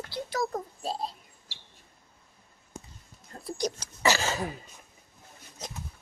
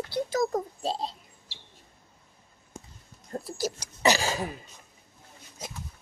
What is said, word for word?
Skip. Skip.